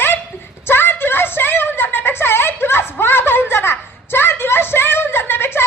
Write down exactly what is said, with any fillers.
चार दिवस शेळी होऊन जगण्यापेक्षा एक दिवस वाघ होऊन जगा. चार दिवस शेळी होऊन जगण्यापेक्षा